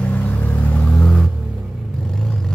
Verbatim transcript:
(no speech)